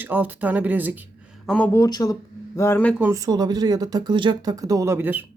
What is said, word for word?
altı tane bilezik. Ama borç alıp verme konusu olabilir ya da takılacak takı da olabilir.